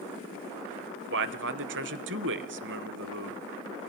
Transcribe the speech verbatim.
Why divide the treasure two ways? Murmured the Lord.